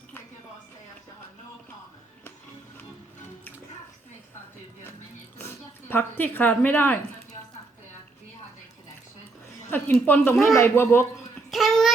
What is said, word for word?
ผักที่ขาดไม่ได้ถ้ากินปนตรงนี้ใบบัวบก